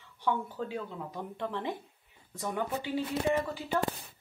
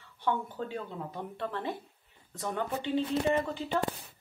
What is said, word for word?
সংসদীয় গণতন্ত্ৰ মানে জনপ্ৰতিনিধিৰ দ্বাৰা গঠিত